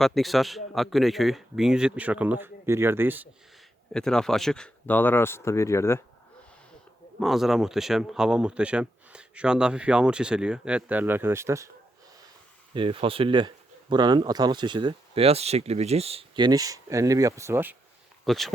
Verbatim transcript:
Katniksar, Akgüney Köyü bin yüz yetmiş rakımlık bir yerdeyiz. Etrafı açık. Dağlar arasında bir yerde. Manzara muhteşem. Hava muhteşem. Şu anda hafif yağmur çiseliyor. Evet değerli arkadaşlar. E, fasulye buranın atalık çeşidi. Beyaz çiçekli bir cins. Geniş, enli bir yapısı var. Kılçık